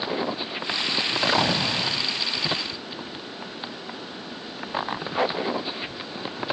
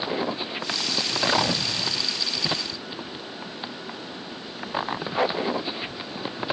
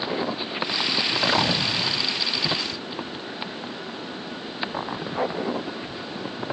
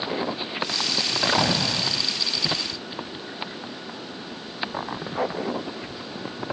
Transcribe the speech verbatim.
(no speech)